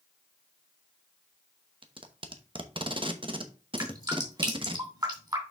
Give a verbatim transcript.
(no speech)